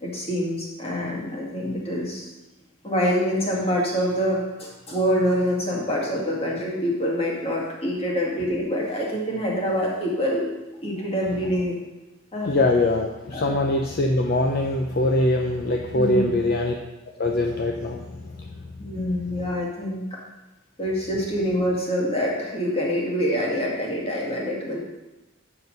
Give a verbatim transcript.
it seems. And I think it is, while in some parts of the world or in some parts of the country, people might not eat it every day, but I think in Hyderabad, people eat it every day. Um, Yeah, yeah. Someone eats in the morning, four a m, like four a m mm, biryani present right now. mm, yeah, I think it's just universal that you can eat biryani at any time and it will